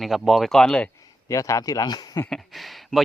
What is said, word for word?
นี่ครับบอกไปก่อนเลยเดี๋ยวถามทีหลัง